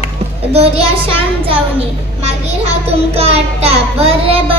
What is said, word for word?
दर्या शांत जावनी मागीर हांव तुमकां हाडटा. बरें